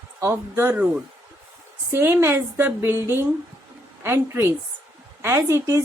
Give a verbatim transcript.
of the road, same as the building and trees, as it is